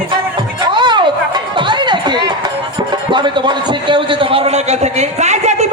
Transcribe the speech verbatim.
আমি তো বলেছি কেউ যেতে পারবে না এখান থেকে।